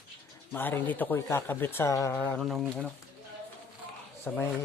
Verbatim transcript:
Maaaring dito ko ikakabit sa ano ng ano sa may